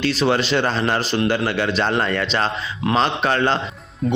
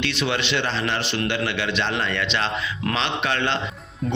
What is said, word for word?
तीस वर्ष राहणार सुंदरनगर जालना याचा माग काढला।